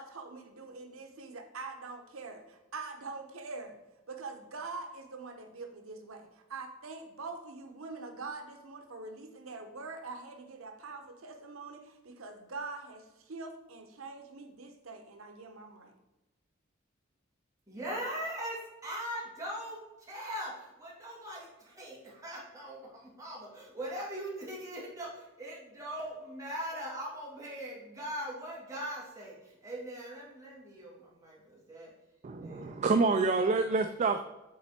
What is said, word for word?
told me to do in this season, I don't care. I don't care. Because God is the one that built me this way. I thank both of you women of God this morning for releasing that word. I had to get that powerful testimony because God has shifted and changed me this day. And I yield my mind. Yes, I don't care what nobody think. Oh, my mama. Whatever you think, it don't, it don't matter. I'm obeying God. What God say. Amen. Let, let me yield my mic because that. Come on, y'all. Let, let's stop